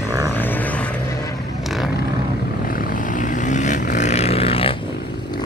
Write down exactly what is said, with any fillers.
(no speech)